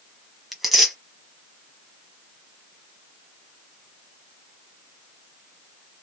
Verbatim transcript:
(no speech)